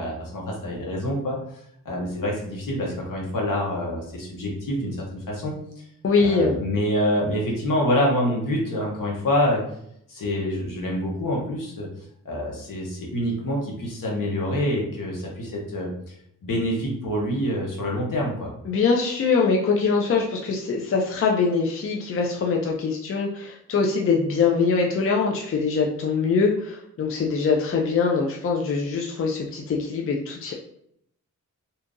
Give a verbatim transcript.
parce qu'en face, tu avais raison, quoi. Heu, mais c'est vrai que c'est difficile parce qu'encore une fois, l'art, heu, c'est subjectif d'une certaine façon. Oui, Heu, heu, mais heu, mais effectivement, voilà, moi, mon but, encore une fois, heu, c'est je je l'aime beaucoup en plus, heu heu, c'est c'est uniquement qu'il puisse s'améliorer et que ça puisse être, heu, bénéfique pour lui, heu, sur le long terme, quoi. bien sûr, mais quoi qu'il en soit, je pense que c'est ça sera bénéfique, il va se remettre en question. Toi aussi d'être bienveillant et tolérant, tu fais déjà de ton mieux, donc c'est déjà très bien, donc je pense de juste trouver ce petit équilibre et tout ira.